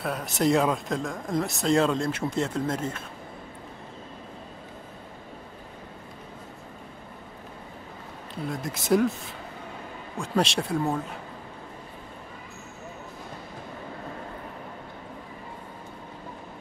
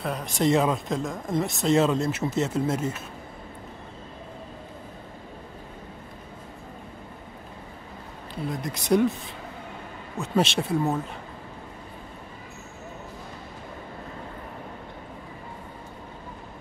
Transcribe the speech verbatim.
سيارة السيارة اللي يمشون فيها في المريخ. لدك سلف وتمشى في المول.